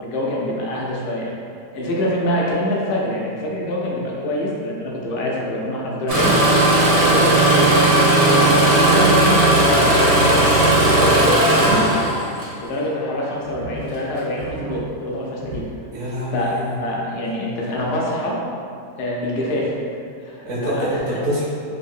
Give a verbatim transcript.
الجو كان بيبقى اهدى شويه. الفكره فين بقى؟ الكلام ده الفجر، يعني الفجر الجو كان بيبقى كويس لان انا كنت ببقى قاعد في البلكونه احنا في دور درجه الحراره خمسة وأربعين تلاتة وأربعين في الجو بطول فشل يا ف لهوي. ف- يعني انت انا بصحى آه، بالجفاف. انت انت ببقى انت بتصحى